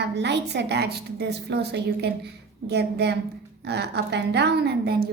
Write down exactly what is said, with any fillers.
have lights attached to this floor, so you can get them uh, up and down, and then you